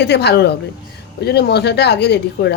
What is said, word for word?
খেতে ভালো হবে, ওই জন্য মশলাটা আগে রেডি করে